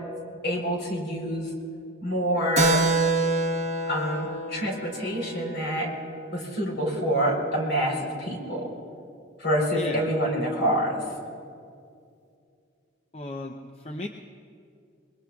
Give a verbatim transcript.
able to use more um, transportation that was suitable for a mass of people versus Yeah. everyone in their cars. Well, for me,